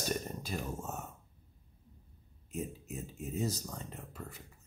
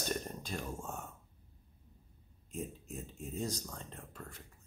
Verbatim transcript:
it until uh, it, it, it is lined up perfectly.